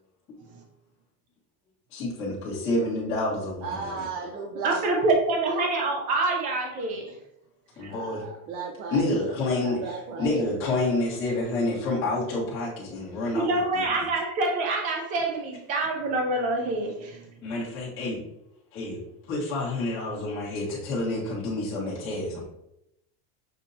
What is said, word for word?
She finna put seventy dollars on my head. I'm finna put seven hundred on all y'all head. Boy, nigga claim, nigga claim that seven hundred from out your pockets and run off. You know what? I got seventy. I got seventy thousand on my head. Matter of fact, hey, hey, put five hundred dollars on my head to tell a nigga come do me something at Taz.